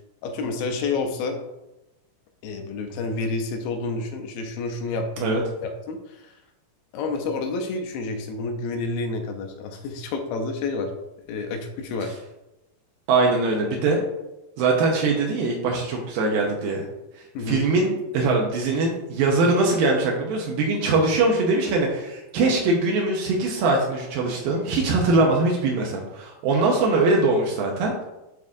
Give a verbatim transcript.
Atıyorum mesela şey olsa, e, böyle bir tane veri seti olduğunu düşün. İşte şunu şunu yaptım, evet. yaptım. Ama mesela orada da şeyi düşüneceksin. Bunun güvenilirliği ne kadar? Çok fazla şey var. E, açık uçu var. Aynen öyle. Bir de zaten şey dedin ya ilk başta çok güzel geldi diye. Filmin, efendim dizinin yazarı nasıl gelmiş aklına biliyor musun? Bir gün çalışıyormuş ve demiş ki hani keşke günümün sekiz saatini şu çalıştığım hiç hatırlamadım, hiç bilmesem. Ondan sonra öyle doğmuş zaten.